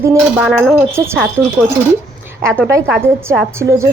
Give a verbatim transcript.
দিনের বানানো হচ্ছে ছাতুর কচুরি। এতটাই কাজের চাপ ছিল যে